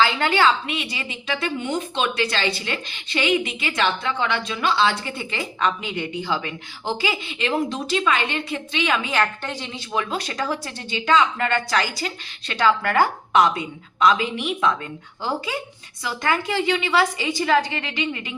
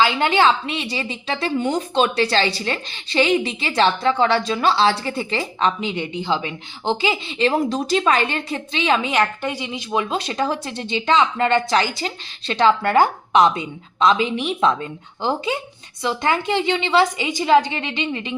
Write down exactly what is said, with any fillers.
Finally আপনি যে দিকটাতে মুভ করতে চাইছিলেন সেই দিকে যাত্রা করার জন্য আজকে থেকে আপনি রেডি হবেন। ওকে, এবং দুটি পাইলের ক্ষেত্রেই আমি একটাই জিনিস বলবো, সেটা হচ্ছে যে যেটা আপনারা চাইছেন সেটা আপনারা পাবেন, পাবেনই পাবেন। ওকে, সো থ্যাংক ইউ ইউনিভার্স। এই ছিল আজকের রিডিং রিডিং